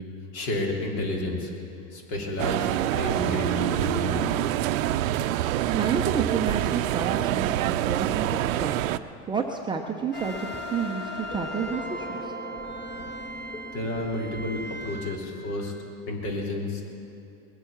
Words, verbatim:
shared intelligence, specialized. What strategies are typically used to tackle these issues? There are multiple approaches. First, intelligence